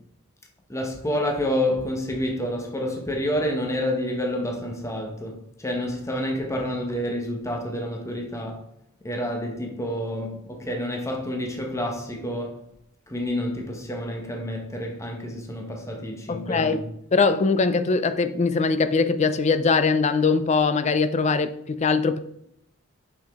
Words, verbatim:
La scuola che ho conseguito, la scuola superiore, non era di livello abbastanza alto, cioè non si stava neanche parlando del risultato della maturità, era del tipo, ok, non hai fatto un liceo classico, quindi non ti possiamo neanche ammettere, anche se sono passati cinque anni. Ok, però comunque anche a, tu- a te mi sembra di capire che piace viaggiare andando un po' magari a trovare più che altro